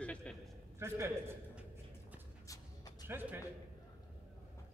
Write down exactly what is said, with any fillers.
шесть пять. шесть пять. шесть пять.